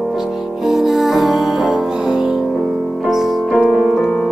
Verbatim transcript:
in our